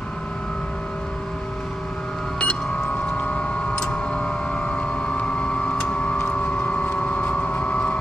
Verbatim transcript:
(no speech)